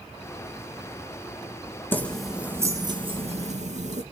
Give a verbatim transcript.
(no speech)